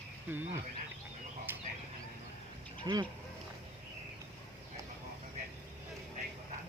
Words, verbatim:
อืมอืม